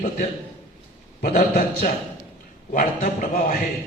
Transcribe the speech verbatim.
पदार्थांचा वाढता प्रभाव आहे.